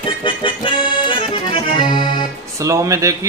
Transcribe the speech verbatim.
Slow में देखिए।